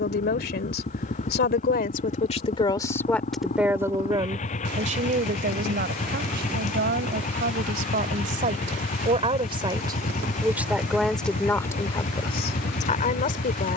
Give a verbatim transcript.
of emotions, saw the glance with which the girl swept the bare little room, and she knew that there was not a patch or dawn or poverty spot in sight, or out of sight, which that glance did not encompass. I, I must be glad.